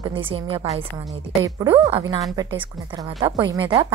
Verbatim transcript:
ఉంటుంది సేమియా పాయసం అనేది. ఇప్పుడు అవి నానబెట్టేసుకున్న తర్వాత పొయ్యి మీద